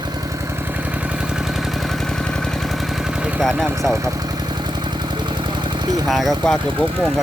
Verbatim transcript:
บรรยากาศน้ำเสาครับที่หากว่าเกือบหกโมงครับ